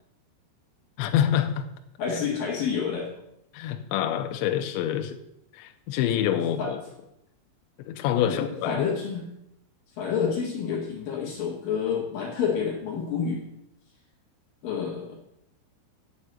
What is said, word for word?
还是还是有的，啊，是是是，是一种反创作手反反段。而最反而最近有听到一首歌蛮特别的蒙古语，呃，